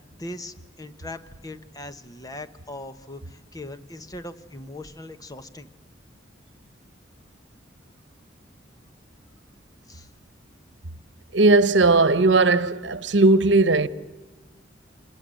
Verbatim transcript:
This interrupt it as lack of uh, care instead of emotional exhausting. Yes, uh, you are ex- absolutely right.